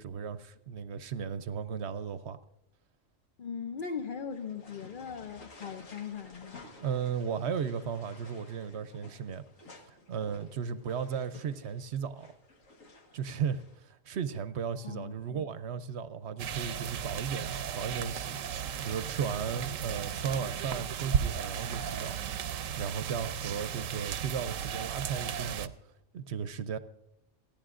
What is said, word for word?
只会让那个失眠的情况更加的恶化。嗯，那你还有什么别的好的方法吗？嗯，我还有一个方法，就是我之前有段时间失眠，嗯，就是不要在睡前洗澡，就是睡前不要洗澡，就如果晚上要洗澡的话，就可以就是早一点早一点洗，比如说吃完呃吃完晚饭休息一下，然后就洗澡，然后这样和这个睡觉的时间拉开一定的这个时间。